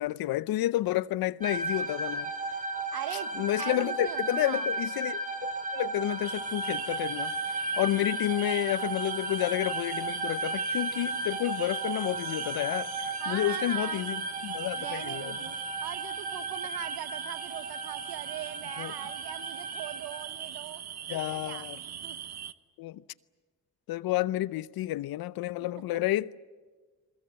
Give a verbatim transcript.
यार थी भाई, तुझे तो बर्फ करना इतना इजी होता था ना। अरे मैं इसलिए मेरे को ऐसा ते- नहीं ते- होता पता है मेरे को, ना। इसीलिए लगता था मैं तेरे साथ क्यों खेलता था इतना। और मेरी टीम में या फिर मतलब तेरे को ज्यादा अगर अपोजिट टीम में क्यों रखता था, क्योंकि तेरे को बर्फ करना बहुत इजी होता था यार। हाँ मुझे उस हाँ टाइम बहुत इजी हाँ। मजा आता था डैड है खेलने तू। और जो तू खो खो में हार जाता था फिर रोता था कि अरे मैं में। हार गया, मुझे खो दो, ये दो। उसमें क्या। यार तेरे को आज मेरी बेइज्जती करनी है ना तूने, मतलब मेरे को लग रहा है ये